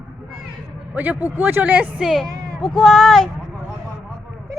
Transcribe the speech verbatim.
ওই যে পুকুও চলে এসছে, পুকু আয়।